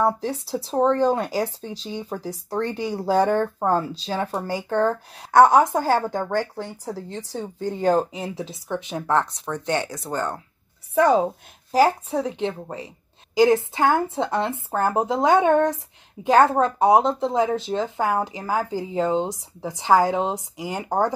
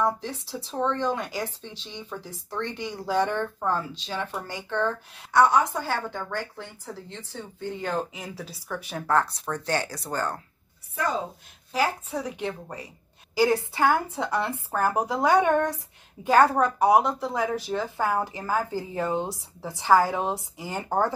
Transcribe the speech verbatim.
This tutorial in S V G for this three D letter from Jennifer Maker. I'll also have a direct link to the YouTube video in the description box for that as well. So back to the giveaway. It is time to unscramble the letters. Gather up all of the letters you have found in my videos, the titles, and or the